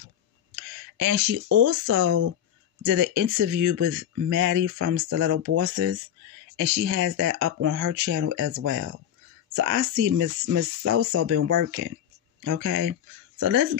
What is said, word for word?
And she also did an interview with Maddie from Stiletto Bosses, and she has that up on her channel as well. So I see Miss Miss So-So been working. Okay, so let's